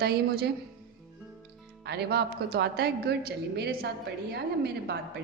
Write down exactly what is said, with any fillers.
बताइए मुझे। अरे वाह, आपको तो आता है, गुड। चलिए मेरे साथ पढ़िए या मेरे बाद पढ़िए।